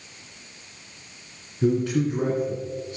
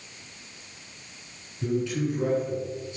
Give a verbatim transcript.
Two two drafted